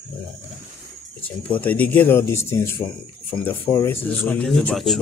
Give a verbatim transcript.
It's important. They get all these things from from the forest. This contains about